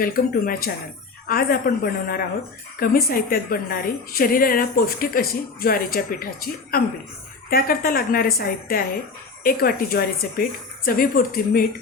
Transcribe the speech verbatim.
Welcome to my channel. आज आपण बनवणार आहोत कमी साहित्यात बनणारी शरीराला पौष्टिक अशी ज्वारीच्या पिठाची आंबील। त्याकरता लागणारे साहित्य आहे एक वाटी ज्वारीचे पीठ, चवीपुरती मीठ,